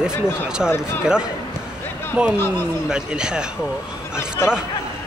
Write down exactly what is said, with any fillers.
في الموسم عشر بالفكره. المهم بعد الالحاح وواحد الفتره